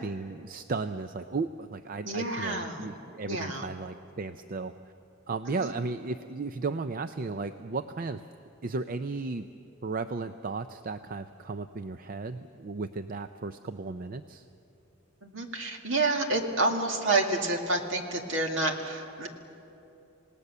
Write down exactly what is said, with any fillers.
being stunned is like, "Ooh," like, I I you know, Yeah, y everything yeah. kind of, like, stands still. Um, yeah, I mean, if if you don't mind me asking you, like, what kind of is there any prevalent thoughts that kind of come up in your head w within that first couple of minutes? Mhm. Yeah, it's almost like as if I think that they're not